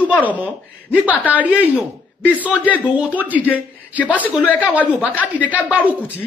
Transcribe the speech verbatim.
túbọ̀rọ̀ mọ́ nígbà tá a rí èèyàn bí Sunday Igboho tó dìde ṣèbásìkò ló yẹ káwa Yorùbá ká dìde ká gbárùkù tì